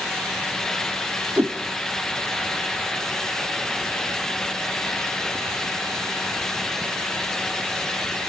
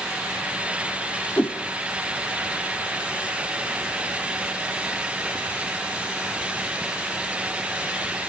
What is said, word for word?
(no speech)